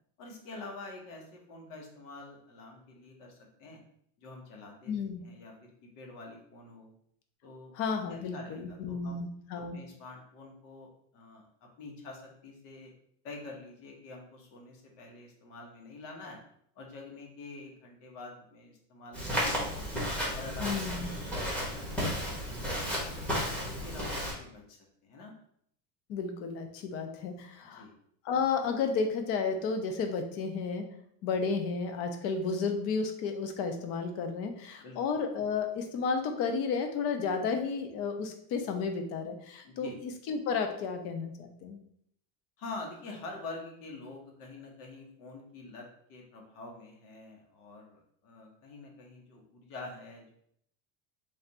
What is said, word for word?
और इसके अलावा एक ऐसे फ़ोन का इस्तेमाल अलार्म के लिए कर सकते हैं, जो हम चलाते भी हुँ। हैं या फिर कीपैड वाली फ़ोन हो, तो हाँ, ये हाँ, अच्छा बिल्कुल। रहेगा। तो हम हुँ, अपने हाँ। स्मार्टफ़ोन को अ, अपनी इच्छाशक्ति से तय कर लीजिए कि हमको सोने से पहले इस्तेमाल में नहीं लाना है और जगने के एक घंटे बाद में इस्तेमाल में लाएँगे और अलार्म को हुँ। सेट करके रखेंगे। तो फिर हम इससे बच सकते हैं, है ना? बिल्कुल, अच्छी बात है। जी। अ, अगर देखा जाए तो जैसे बच्चे हैं, बड़े हैं, आजकल बुज़ुर्ग भी उसके उसका इस्तेमाल कर रहे हैं और बिल्कुल। अ, इस्तेमाल तो कर ही रहे हैं, थोड़ा ज़्यादा ही अ, उस पे समय बिता रहे हैं। तो जी। इसके ऊपर आप क्या कहना चाहते हैं? हाँ, देखिए हर वर्ग के लोग कहीं न कहीं फ़ोन की लत के प्रभाव में हैं और अ, कहीं न कहीं जो ऊर्जा है